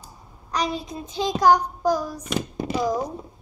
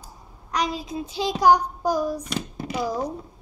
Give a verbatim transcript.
And you can take off Bo's bow